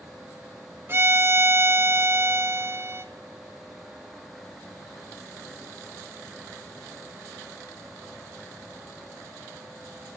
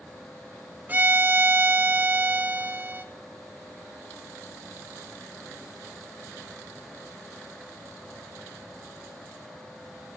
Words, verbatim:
(no speech)